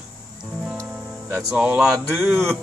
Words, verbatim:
That's all I do.